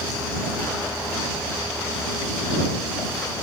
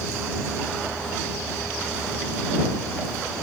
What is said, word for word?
(no speech)